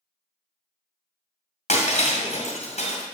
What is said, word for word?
(no speech)